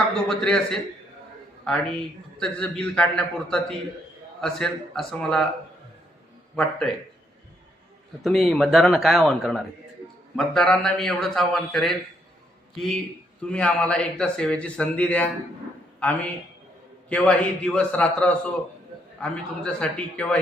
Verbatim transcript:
कागदोपत्री असेल आणि फक्त त्याचं बिल काढण्यापुरता ती असेल असं मला वाटतंय. तुम्ही मतदारांना काय आवाहन करणार आहे? मतदारांना मी एवढंच आवाहन करेन की तुम्ही आम्हाला एकदा सेवेची संधी द्या. आम्ही केव्हाही दिवस रात्र असो आम्ही तुमच्यासाठी केव्हाही